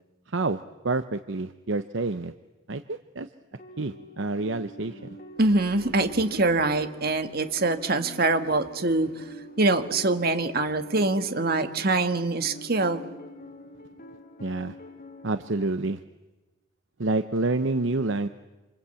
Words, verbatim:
How perfectly you're saying it. I think that's a key uh, realization. Hmm I think you're right, and it's uh, transferable to, you know, so many other things like trying a new skill. Yeah, absolutely. Like learning new language.